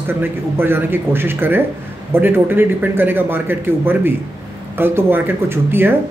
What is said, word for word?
करने के ऊपर जाने की कोशिश करें, बट ये टोटली डिपेंड करेगा मार्केट के ऊपर भी। कल तो मार्केट को छुट्टी है,